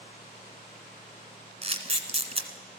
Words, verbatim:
(no speech)